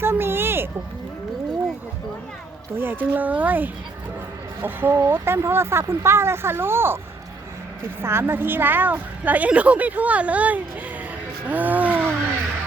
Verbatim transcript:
ก็มีโอ้โหตัวใหญ่จังเลยโอ้โหเต็มโทรศัพท์คุณป้าเลยค่ะลูกสิบสามนาทีแล้วเรายังดูไม่ทั่วเลย